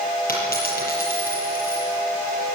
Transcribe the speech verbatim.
(no speech)